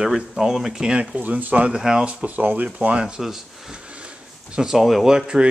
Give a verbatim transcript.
Every, all the mechanicals inside the house plus all the appliances. Since all the electric